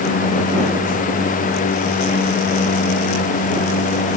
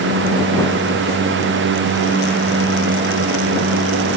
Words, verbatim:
(no speech)